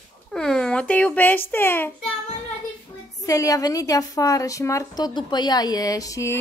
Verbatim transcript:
Mm, te iubește? Da, m-a luat de fruți. Sally a venit de afară și Marc tot după ea e și